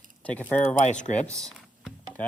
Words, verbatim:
Take a pair of vice grips. Okay.